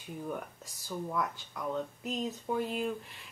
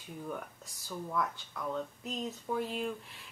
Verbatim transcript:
to swatch all of these for you